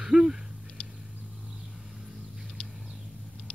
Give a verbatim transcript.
Whew.